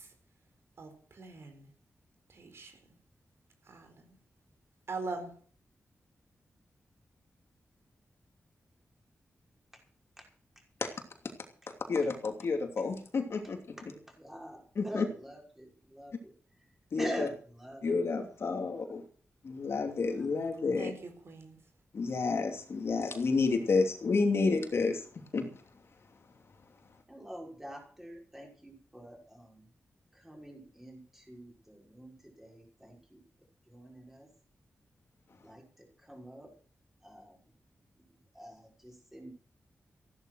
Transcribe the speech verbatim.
of plantation island. Ella. Beautiful, beautiful. Wow. Loved it, loved it. Beautiful, loved beautiful. Loved it, loved it. Thank you, Queens. Yes, yes. We needed this. We needed this. Hello, Doctor. Thank you for um, coming into the room today. Thank you for joining us. I'd like to come up. Um, uh, just send